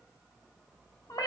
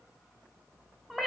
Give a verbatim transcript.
(no speech)